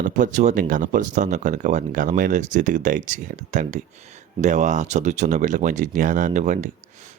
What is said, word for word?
గణపరిచి వారిని గణపరుస్తాను కనుక వారిని ఘనమైన స్థితికి దయచేయండి తండ్రి. దేవా, చదువుచున్న బిడ్డలకు మంచి జ్ఞానాన్ని ఇవ్వండి,